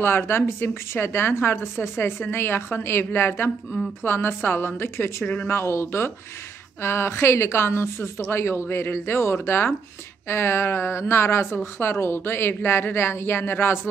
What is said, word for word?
Bizim küçədən hardasa səksənə yaxın evlərdən plana salındı, köçürülmə oldu. Xeyli qanunsuzluğa yol verildi orada. Narazılıqlar oldu. Evləri, yəni razılıq